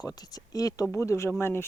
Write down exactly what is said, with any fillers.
котиться. І то буде вже в мене